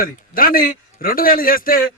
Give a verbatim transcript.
దాన్ని రెండు వేలు చేస్తే